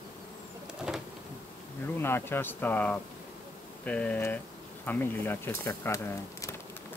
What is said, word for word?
Luna aceasta, pe familiile acestea care